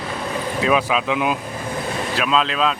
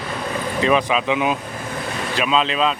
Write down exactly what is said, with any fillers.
તેવા સાધનો જમા લેવા